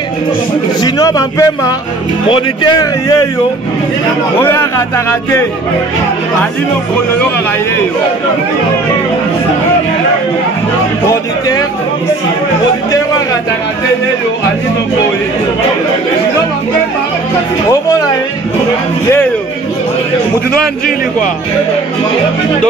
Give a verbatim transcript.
Sinon Bampema moniteur yeyo oya katakate alino koyoyo kakayeyo moniteur moniteur wa katakate yeyo alino koyoyo sinon Bampema omona yeyo mutino anjili kwa